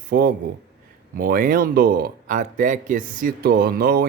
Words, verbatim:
fogo, moendo até que se tornou